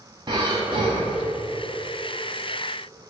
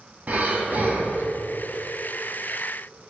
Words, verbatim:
(no speech)